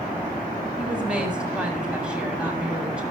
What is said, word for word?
He was amazed to find a cashier, not merely